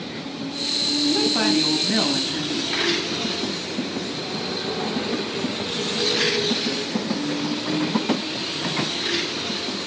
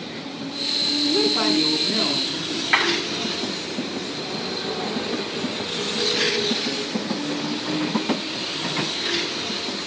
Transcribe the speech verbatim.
You might find the old mill.